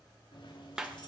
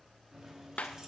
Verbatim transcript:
(no speech)